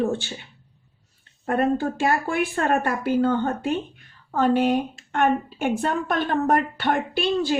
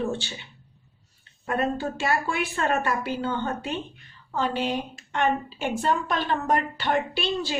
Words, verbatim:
છે, પરંતુ ત્યાં કોઈ શરત આપી ન હતી અને આ એક્ઝામ્પલ નંબર થર્ટીન જે